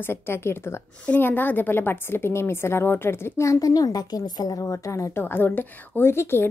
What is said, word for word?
സെറ്റാക്കി എടുത്തത്. പിന്നെ ഞാൻ എന്താ അതേപോലെ ബഡ്സിൽ പിന്നെ മിസലർ വാട്ടർ എടുത്തിട്ട് ഞാൻ തന്നെ ഉണ്ടാക്കിയ മിസലർ വാട്ടറാണ് കേട്ടോ. അതുകൊണ്ട് ഒരു കേടും